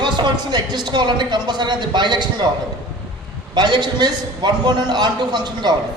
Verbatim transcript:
Reverse function exist కావాలంటే కంపల్సరీగా అది బై ఎలక్షన్ కావాలి. By election means one bone and on two function కావాలి.